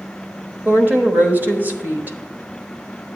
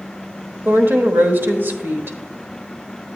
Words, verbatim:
Thornton rose to his feet.